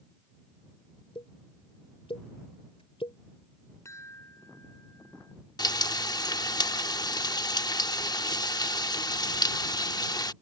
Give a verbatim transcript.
(no speech)